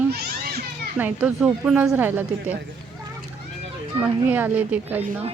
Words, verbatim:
नाही, तो झोपूनच राहिला तिथे. मग हे आले तिकडनं.